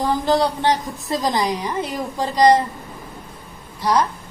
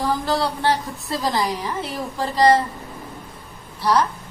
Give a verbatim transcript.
तो हम लोग अपना खुद से बनाए हैं। ये ऊपर का था